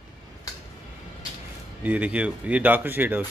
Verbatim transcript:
ये देखिए, ये डार्कर शेड है।